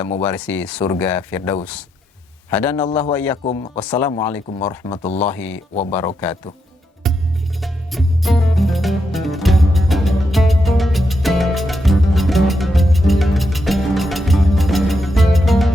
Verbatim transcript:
mewarisi surga Firdaus. Hadanallahu wa iyyakum. Wassalamualaikum warahmatullahi wabarakatuh.